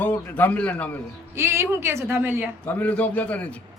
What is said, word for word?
ધામેલિયા નામે છે. ઈ ઈ શું કહે છે ધામેલિયા? ધામેલિયા જોબ જતા નથી.